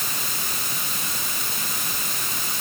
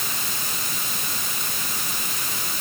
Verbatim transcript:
(no speech)